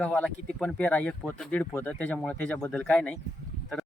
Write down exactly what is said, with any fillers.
गव्हाला किती पण पेरा, एक पोतं दीड पोतं, त्याच्यामुळे त्याच्याबद्दल काय नाही. तर